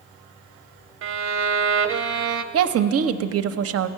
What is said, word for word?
Yes, indeed, the beautiful shell